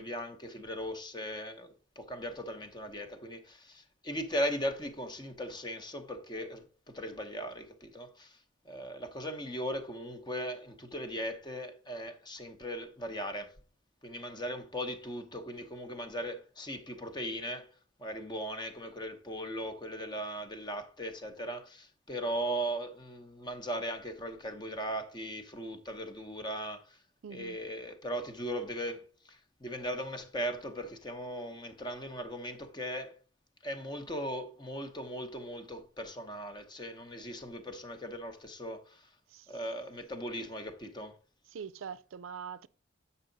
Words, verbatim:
bianche, fibre rosse, può cambiare totalmente una dieta, quindi eviterei di darti dei consigli in tal senso perché potrei sbagliare, capito? Eh, la cosa migliore comunque in tutte le diete è sempre variare, quindi mangiare un po' di tutto, quindi comunque mangiare sì più proteine, magari buone come quelle del pollo, quelle della- del latte, eccetera, però mh, mangiare anche car- carboidrati, frutta, verdura, Mhm. e- però ti giuro deve, deve andare da un esperto perché stiamo entrando in un argomento che è molto, molto, molto, molto personale, cioè non esistono due persone che abbiano lo stesso eh, metabolismo, hai capito? Sì, certo, ma